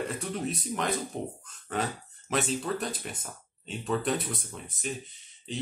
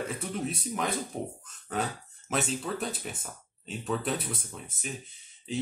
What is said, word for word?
É tudo isso e mais um pouco, né? Mas é importante pensar, é importante você conhecer